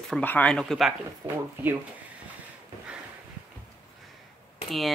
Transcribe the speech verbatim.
from behind. I'll go back to the forward view. And